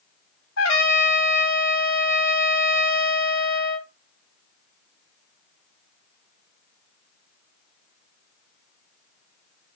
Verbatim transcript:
(no speech)